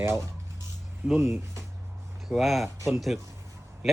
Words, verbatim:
แล้วรุ่นคือว่าทนถึกและ